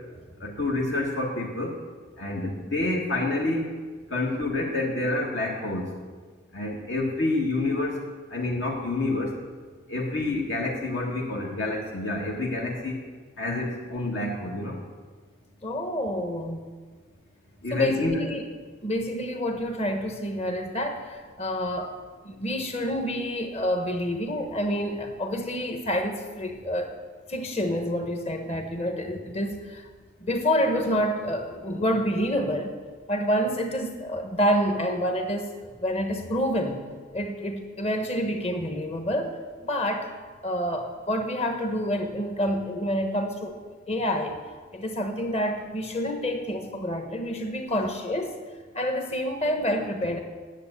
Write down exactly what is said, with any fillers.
uh, to research for people, and they finally concluded that there are black holes, and every universe, I mean not universe, every galaxy, what we call it, galaxy, yeah, every galaxy has its own black hole, you know. Oh. So Even in basically, basically, what you're trying to say here is that uh, we shouldn't be uh, believing. I mean, obviously, science fric- uh, fiction is what you said, that you know it is, it is before it was not uh, not believable, but once it is uh, done and when it is when it is proven, it it eventually became believable. But uh, what we have to do when when, come, when it comes to A I, it is something that we shouldn't take things for granted. We should be conscious and at the same time well prepared.